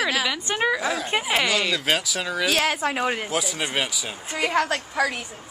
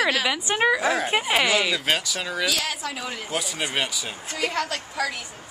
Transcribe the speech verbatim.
An event center? Yeah. Okay. You know what an event center is? Yes, I know what it is. What's an event center? So you have like parties and